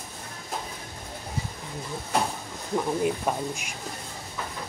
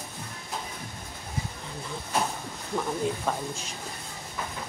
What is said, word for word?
ما ينفعلوش.